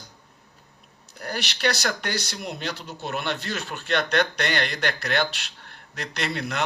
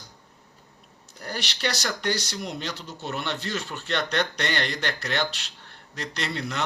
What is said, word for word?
É, esquece até esse momento do coronavírus, porque até tem aí decretos determinando